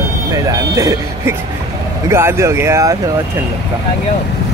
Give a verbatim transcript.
नहीं जानते गाली हो गया यार, अच्छा नहीं लगता।